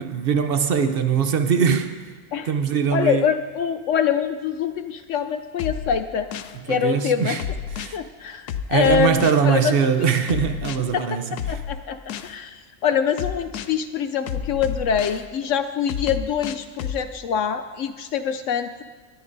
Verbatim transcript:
Viram uma seita, no bom sentido. Temos de ir ali. Olha, o, olha, um dos últimos que realmente foi a seita, que era o tema. É, mais tarde ou mais cedo, elas aparecem. Olha, mas um muito fixe, por exemplo, que eu adorei, e já fui a dois projetos lá, e gostei bastante,